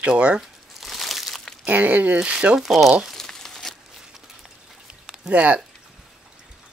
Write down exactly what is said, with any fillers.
store, and it is so full that